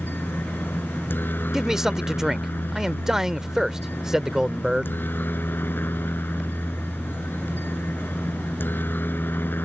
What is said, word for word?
"Give me something to drink. I am dying of thirst," said the golden bird.